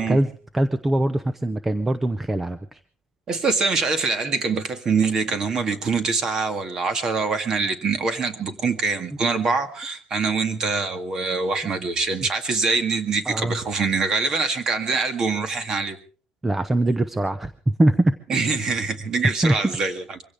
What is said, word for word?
كلت كلت الطوبه برضو في نفس المكان برضو من خال على فكره. بس بس انا مش عارف العيال دي كانت بتخاف مني ليه؟ كان هما بيكونوا تسعة ولا عشرة واحنا الاتنين، واحنا بنكون كام؟ بنكون أربعة، أنا وأنت و- وأحمد وهشام. مش عارف ازاي الناس دي كانوا اه بيخافوا مننا، غالبا عشان كان عندنا قلب ونروح احنا عليهم. لا عشان بنجري بسرعه. نجري بسرعة ازاي يعني؟